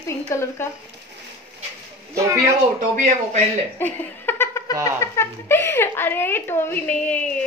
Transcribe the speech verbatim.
Pink colour का टोपी है, वो टोपी है, वो पहन ले। हाँ। अरे ये टोपी नहीं है ये।